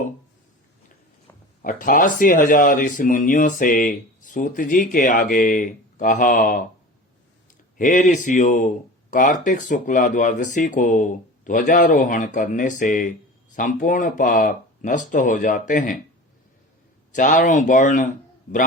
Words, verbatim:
अट्ठासी हजार ऋषि मुनियों से सूत जी के आगे कहा, हे ऋषियों, कार्तिक शुक्ला द्वादशी को ध्वजारोहण करने से संपूर्ण पाप नष्ट हो जाते हैं। चारों वर्ण